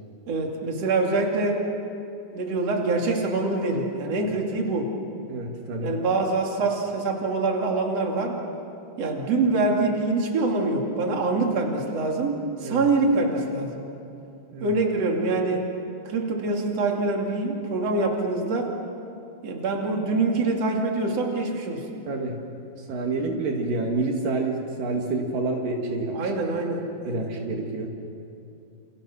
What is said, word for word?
Evet. Mesela özellikle ne diyorlar? Gerçek zamanlı veri. Yani en kritiği bu. Evet, tabii. Yani bazı hassas hesaplamalar ve alanlar var. Yani dün verdiği bilginin hiçbir anlamı yok. Bana anlık vermesi lazım. Saniyelik vermesi lazım. Evet. Örnek veriyorum. Yani kripto piyasasını takip eden bir program yaptığınızda ben bunu dününkiyle takip ediyorsam geçmiş olsun. Tabii. Saniyelik bile değil yani. Milisaliselik falan bir şey yapmış. Aynen aynen. Enerji gerekiyor.